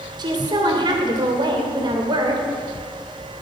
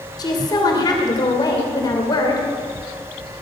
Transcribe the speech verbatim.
She is so unhappy to go away without a word.